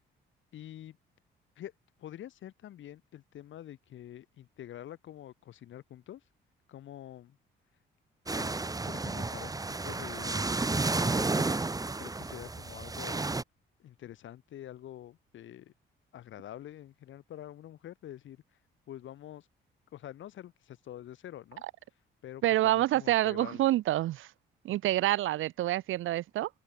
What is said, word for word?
Y fíjate, podría ser también el tema de que integrarla como cocinar juntos, como que ambos eh, cocinen juntos. Creo que sería como algo interesante, algo eh, agradable en general para una mujer, de decir, pues vamos, o sea, no hacer quizás todo desde cero, ¿no? Pero pues Pero también vamos a como hacer algo integrarlo. juntos. Integrarla de tú ve haciendo esto.